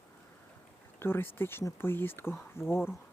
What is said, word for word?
туристичну поїздку вгору.